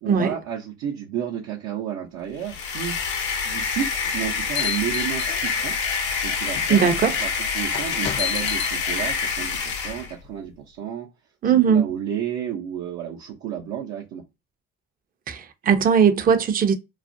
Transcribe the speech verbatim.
on va Ouais. ajouter du beurre de cacao à l'intérieur, plus du sucre ou en tout cas un élément sucrant et qui va faire en D'accord. fait, à cette connaissance, d'une tablette de chocolat soixante-dix pour cent, quatre-vingt-dix pour cent, Mmh chocolat mh. au lait ou heu, voilà, ou chocolat blanc directement. Attends et toi tu utilises